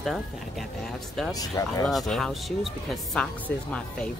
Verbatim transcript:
stuff. I got bad stuff. Got I bad love stuff. House shoes because socks is my favorite.